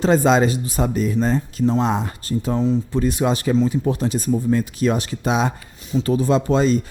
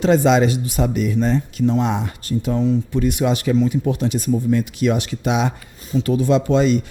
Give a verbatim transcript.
outras áreas do saber, né? Que não a arte. Então, por isso eu acho que é muito importante esse movimento que eu acho que está com todo vapor aí.